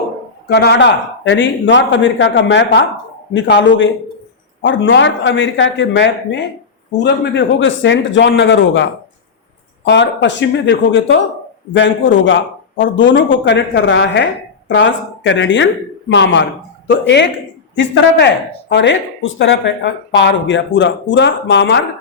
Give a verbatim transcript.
Canada यानी north America का map आप निकालोगे और नॉर्थ अमेरिका के मैप में पूरब में देखोगे सेंट जॉन नगर होगा और पश्चिम में देखोगे तो वैंकूवर होगा और दोनों को कनेक्ट कर रहा है ट्रांस कैनेडियन महामार्ग। तो एक इस तरफ है और एक उस तरफ है, पार हो गया पूरा पूरा महामार्ग